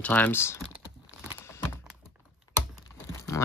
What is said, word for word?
times.